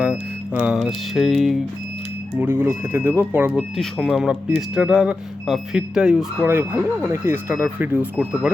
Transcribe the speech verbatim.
সেই মুড়িগুলো খেতে দেবো। পরবর্তী সময় আমরা পি স্টার্টার ফিডটা ইউজ করাই ভালো, অনেকে স্টার্টার ফিড ইউজ করতে পারে।